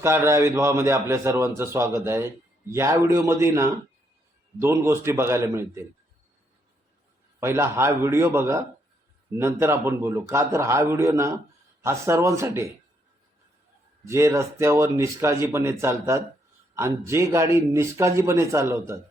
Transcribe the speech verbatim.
नमस्कार, विधवामध्ये आपल्या सर्वांचं स्वागत आहे। या व्हिडिओमध्ये ना दोन गोष्टी बघायला मिळतील। पहिला हा व्हिडिओ बघा, नंतर आपण बोलू। का तर हा व्हिडिओ ना हा सर्वांसाठी आहे, जे रस्त्यावर निष्काळजीपणे चालतात आणि जे गाडी निष्काळजीपणे चालवतात